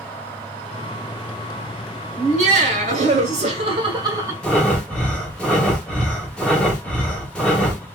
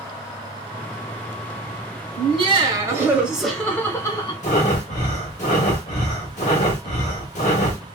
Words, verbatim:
Nie!